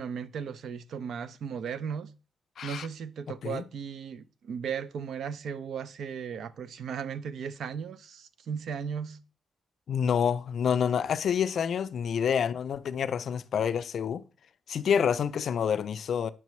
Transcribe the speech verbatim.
últimamente los he visto más modernos. No sé si te Ok. tocó a ti ver cómo era C U hace aproximadamente diez años, quince años. No, no, no, no. Hace diez años ni idea, no, no tenía razones para ir a C U. Sí tiene razón que se modernizó.